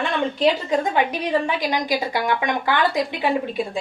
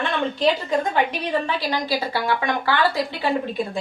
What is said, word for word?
ஆனா நம்மளுக்கு கேட்டிருக்கிறது வட்டி வீதம் தான் என்னன்னு கேட்டிருக்காங்க. அப்ப நம்ம காலத்தை எப்படி கண்டுபிடிக்கிறது?